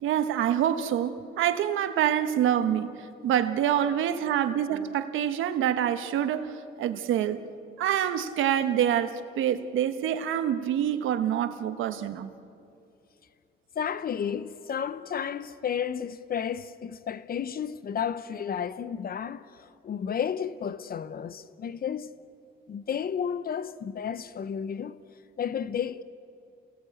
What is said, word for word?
Yes, I hope so. I think my parents love me, but they always have this expectation that I should excel. I am scared they are space. They say I am weak or not focused enough. Exactly. Sometimes parents express expectations without realizing that weight it puts on us because they want us best for you, you know. Like, but they